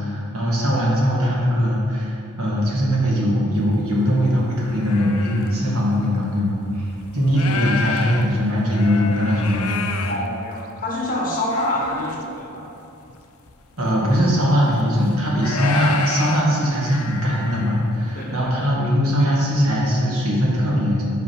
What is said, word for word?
然后烧完了之后，它那个呃，就是那个油油油的味道会特别的浓，就有脂肪的味道那种，就你一口咬下去，那种就满嘴流油的那种感觉。哦，它是叫烧腊的一种，对吧？呃，不是烧腊的一种，它比烧腊烧腊吃起来是很干的嘛，对。然后它牛肉烧鸭吃起来是水分特别多。